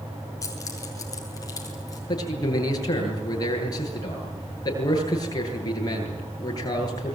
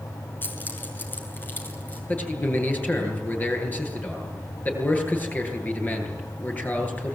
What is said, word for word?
Such ignominious terms were there insisted on, that worse could scarcely be demanded, were Charles told